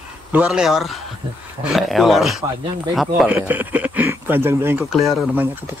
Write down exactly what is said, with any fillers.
Luar leor. Leor. Panjang bengkok. Apa leor? Panjang bengkok leor namanya kata